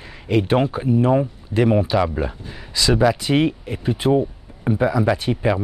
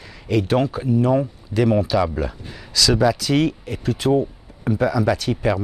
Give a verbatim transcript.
et donc non démontable. Ce bâti est plutôt un bâti permanent.